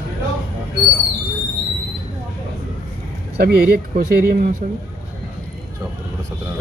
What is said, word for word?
साहब ये एरिया कौन से एरिया में हो सर?